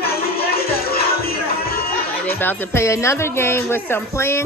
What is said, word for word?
They about to play another game with some playing